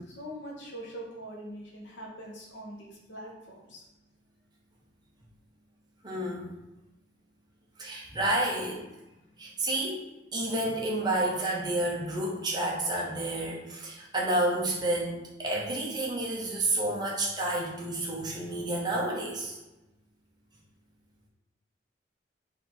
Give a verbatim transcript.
So much social coordination happens on these platforms. Right. See, event invites are there, group chats are there, announcement, everything is so much tied to social media nowadays.